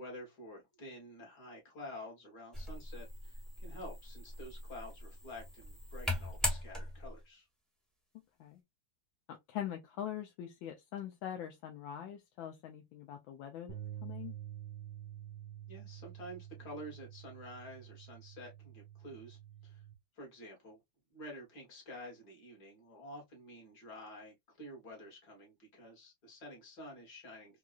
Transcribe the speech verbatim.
Weather for thin, high clouds around sunset can help since those clouds reflect and brighten all the scattered colors. Okay. Now, can the colors we see at sunset or sunrise tell us anything about the weather that's coming? Yes, sometimes the colors at sunrise or sunset can give clues. For example, red or pink skies in the evening will often mean dry, clear weather's coming because the setting sun is shining